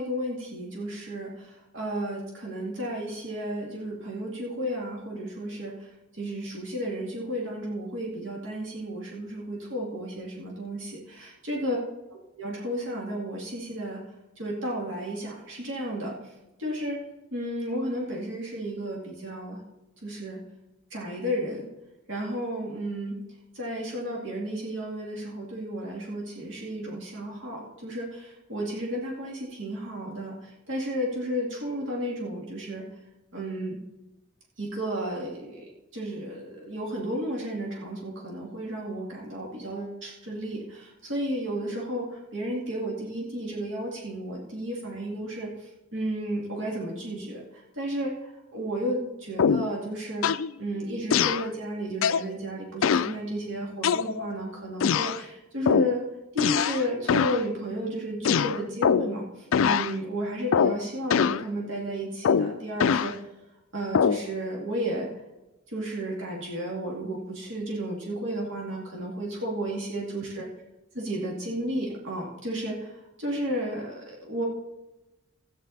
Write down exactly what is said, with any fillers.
一个问题就是，呃，可能在一些就是朋友聚会啊，或者说是就是熟悉的人聚会当中，我会比较担心我是不是会错过一些什么东西。这个比较抽象，但我细细的就是道来一下，是这样的，就是嗯，我可能本身是一个比较就是宅的人，然后嗯，在收到别人的一些邀约的时候，对于我来说其实是一种消耗，就是我其实跟他关系挺好的，但是就是出入到那种就是嗯，一个就是有很多陌生人的场所，可能会让我感到比较吃力。所以有的时候别人给我第一递这个邀请，我第一反应都是，嗯，我该怎么拒绝？但是我又觉得就是，嗯，一直缩在家里，就宅在家里，不去参加这些活动的话呢，可能会就是第一是错过与朋友就是聚会的机会嘛，嗯，我还是比较希望跟他们待在一起的。第二是，呃，就是我也就是感觉我如果不去这种聚会的话呢，可能会错过一些就是自己的经历啊，就是就是我